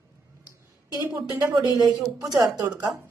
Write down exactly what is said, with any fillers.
ഇനി പുട്ടിന്റെ പൊടിയിലേക്ക് ഉപ്പ് ചേർത്ത് കൊടുക്കാം.